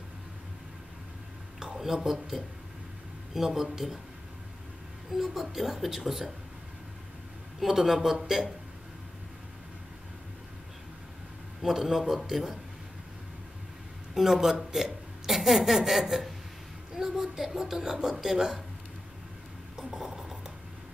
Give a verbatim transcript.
こう登って登っては登っては内子さん、もっと登ってもっと登っては登って登ってもっと登ってはここここ